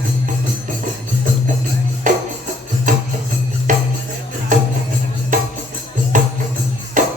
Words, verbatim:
(no speech)